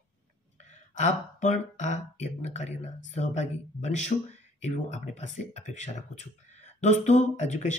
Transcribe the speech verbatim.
આપ પણ આ યજ્ઞ કાર્યના સહભાગી બનશો એવી હું આપની પાસે અપેક્ષા રાખું છું. દોસ્તો, એજ્યુકેશન